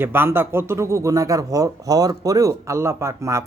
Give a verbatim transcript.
যে বান্দা কতটুকু গুনাহগার হওয়ার পরেও আল্লাহ পাক মাফ